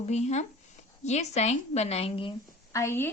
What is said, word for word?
भी हम ये साइन बनाएंगे। आइए